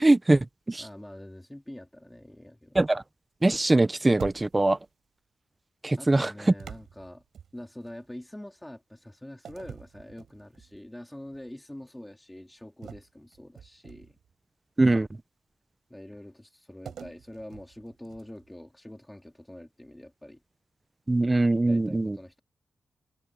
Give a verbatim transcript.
ああ、まあ、新品やったらね、いいやけど。やったら、メッシュね、きついね、これ、中古は。ケツが。ね、なんか、だそうだ、やっぱ椅子もさ、やっぱさ、それは揃えればさ、良くなるし、だからそので椅子もそうやし、昇降デスクもそうだし、うん。いろいろとちょっと揃えたい。それはもう仕事状況、仕事環境を整えるっていう意味で、やっぱり、うん、やりたいことの一つ。